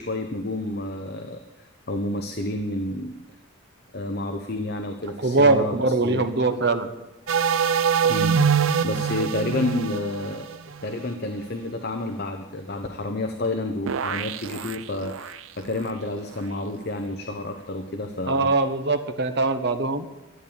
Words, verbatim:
شوية نجوم أو ممثلين من معروفين يعني وكده في السينما كبار كبار وليهم المصرية. دور فعلا. بس تقريبا تقريبا كان الفيلم ده اتعمل بعد بعد الحرامية في تايلاند وحرامية كي جي تو، ف... فكريم عبد العزيز كان معروف يعني وشهر أكتر وكده ف اه اه بالظبط، كانت اتعمل بعدهم.